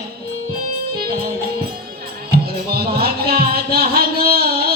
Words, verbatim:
वाका दहन